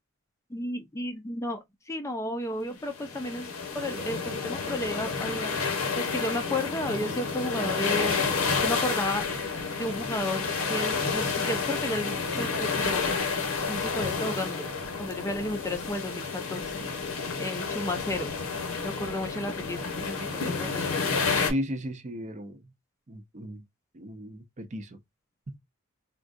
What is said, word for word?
Y, y no, sí, no, obvio, obvio, pero pues también es por el, el, el tema que le diga, había, pues que yo me acuerdo, había cierto jugador de, yo me acordaba de un jugador que, que, que es porque él se se retiró físicamente jugando, cuando yo fui a las eliminatorias como el dos mil catorce, eh, Chumacero, me acuerdo mucho el apellido, no sé si tú te acuerdas de él. Sí, sí, sí, sí, era un, un, un- un petizo.